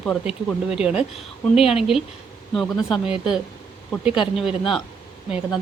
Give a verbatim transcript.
പുറത്തേക്ക് കൊണ്ടുവരികയാണ്. ഉണ്ണിയാണെങ്കിൽ നോക്കുന്ന സമയത്ത് പൊട്ടിക്കരഞ്ഞു വരുന്ന മേഘനാഥ്